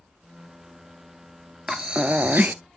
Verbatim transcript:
Uh,